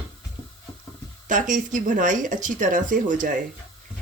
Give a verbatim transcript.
ताकि इसकी भुनाई अच्छी तरह से हो जाए।